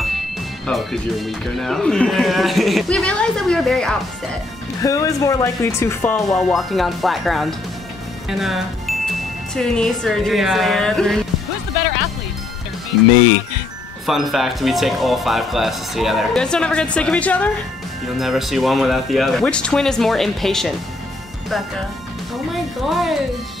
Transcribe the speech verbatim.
Oh, because you're weaker now? Yeah. We realized that we were very opposite. Who is more likely to fall while walking on flat ground? Anna. Two knee surgeries, yeah. Man. Who's the better athlete? Me. Fun fact, we take all five classes together. You guys don't ever get sick of each other? You'll never see one without the other. Which twin is more impatient? Becca. Oh my gosh.